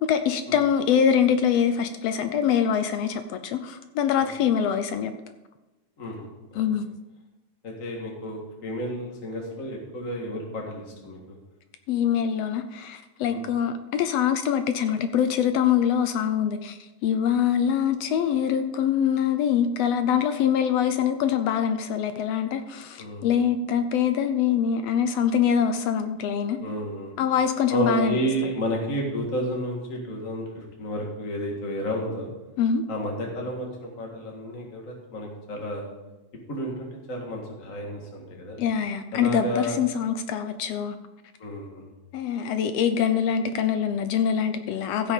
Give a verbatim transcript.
ఇంకా ఇష్టం ఏది రెండిట్లో ఏది ఫస్ట్ ప్లేస్ అంటే మేల్ వాయిస్ అనే చెప్పొచ్చు. దాని తర్వాత ఫీమేల్ వాయిస్ అని చెప్తా. హుహు. హ్మ్. అయితే మీకు ఫీమేల్ సింగర్స్‌లో ఎక్కువగా ఎవరి పాటలిష్టం మీకు? ఈమెయిల్‌లోనా? లైక్ హ్మ్. అంటే సాంగ్స్‌ని బట్టిచ్చనమాట. ఇప్పుడు 'చిరుత' మూవీలో ఓ సాంగ్ ఉంది. ఇవాళ చేరుకున్నది కల దాంట్లో ఫీమేల్ వాయిస్ అనేది కొంచెం బాగా అనిపిస్తది. లైక్ ఎలా అంటే హ్మ్. లేత పెదవిని అనే సంథింగ్ ఏదో వస్తదనమాట లైన్. హ్మ్. హ్మ్. ఆ వాయిస్ కొంచెం అవును. బాగా ఈ అనిపిస్తది. మనకి రెండు వేల నుంచి రెండు వేల పదిహేను వరకు ఏదైతే ఎరా ఉందో, హ్మ్. ఆ మధ్య కాలంలో వచ్చిన పాటలన్నీ గూడా మనకి చాలా ఇప్పుడు వింటుంటే చాలా మనసుకు హాయినిస్తుంటాయి గదా! యాహ్! యాహ్! అండ్ అలాగా 'గబ్బర్ సింగ్' సాంగ్స్ కావచ్చు. హ్మ్. హ్మ్. ఆహ్, అది 'ఏ గన్ను లాంటి కన్నులున్న జున్ను లాంటి పిల్ల' ఆ పాట